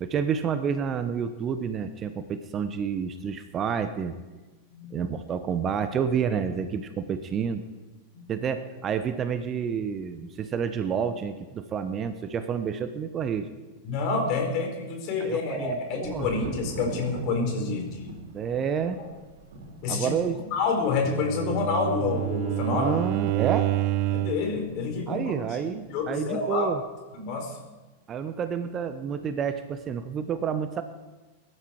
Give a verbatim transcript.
Eu tinha visto uma vez na- no YouTube, né? Tinha competição de Street Fighter, né, Mortal Kombat. Eu via, né? As equipes competindo. Tinha até, aí eu vi também de. Não sei se era de LoL, tinha a equipe do Flamengo. Se eu estiver falando besteira, tu me corrige. Não, tem, tem, tudo isso aí Aí eu tem. falei, É, é de porra. Corinthians, que é o time do Corinthians de, de- É. Esse Agora. time do Ronaldo, o Red Corinthians é do Ronaldo, o, o Fenômeno. Hum, é? É dele, ele que comprou Aí, o time, aí, criou do aí de zero lá, boa. o negócio. Aí eu nunca dei muita, muita ideia, tipo assim, nunca fui procurar muito saber.